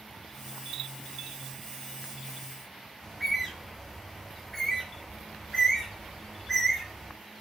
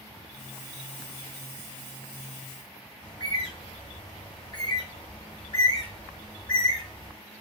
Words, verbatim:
(no speech)